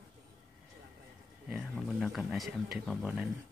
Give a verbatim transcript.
ya, menggunakan S M D komponen.